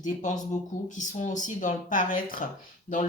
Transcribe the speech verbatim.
dépensent beaucoup, qui sont aussi dans le paraître, dans le